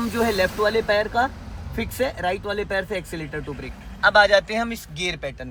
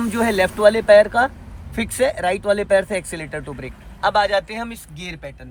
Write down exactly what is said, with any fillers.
जो है लेफ्ट वाले पैर का फिक्स है, राइट वाले पैर से एक्सीलेटर टू ब्रेक। अब आ जाते हैं हम इस गियर पैटर्न।